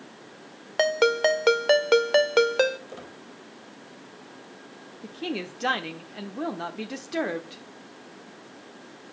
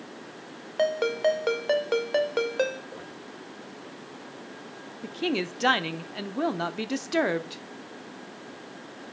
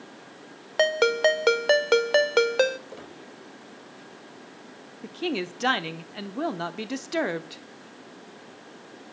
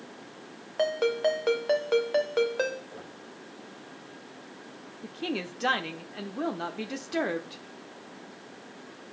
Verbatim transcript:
The king is dining and will not be disturbed.